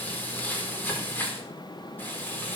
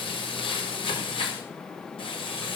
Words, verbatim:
(no speech)